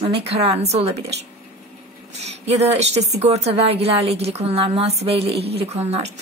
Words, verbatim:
kararınız olabilir. Ya da işte sigorta, vergilerle ilgili konular, muhasebeyle ilgili konular.